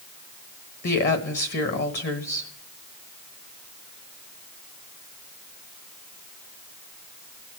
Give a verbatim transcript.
The atmosphere alters.